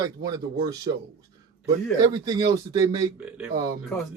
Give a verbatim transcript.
like one of the worst shows. But yeah. everything else that they make, um,